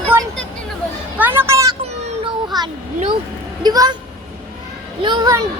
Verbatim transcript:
Paano kaya kung no hand? No, di ba? No hand.